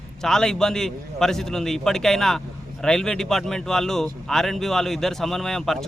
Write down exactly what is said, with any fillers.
చాలా ఇబ్బంది పరిస్థితులు ఉంది. ఇప్పటికైనా రైల్వే డిపార్ట్మెంట్ వాళ్ళు ఆర్ అండ్ బి వాళ్ళు ఇద్దరు సమన్వయం పరచు